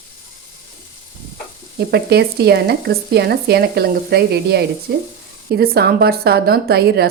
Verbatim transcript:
இப்போ டேஸ்டியான கிறிஸ்பியான சேனக்கிழங்கு ஃப்ரை ரெடி ஆகிடுச்சு. இது சாம்பார் சாதம், தயிர்,